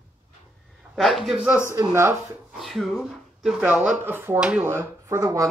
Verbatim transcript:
That gives us enough to develop a formula for the one